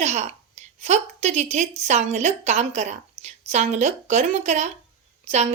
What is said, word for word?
राहा. फक्त तिथे चांगलं काम करा, चांगलं कर्म करा, चांगलं